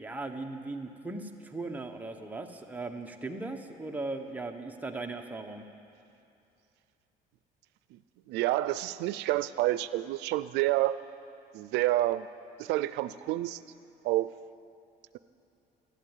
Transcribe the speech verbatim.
Ja, wie, wie ein Kunstturner oder sowas. Ähm, stimmt das? Oder ja, wie ist da deine Erfahrung? Ja, das ist nicht ganz falsch. Also es ist schon sehr, sehr, ist halt eine Kampfkunst auf